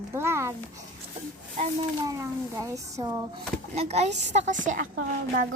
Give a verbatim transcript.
vlog. Ano na lang guys, so nag-ayos na kasi ako bago